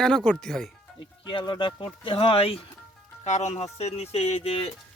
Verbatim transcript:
কেন করতে হয়? এই কি আলোটা করতে হয় কারণ হচ্ছে নিচে এই যে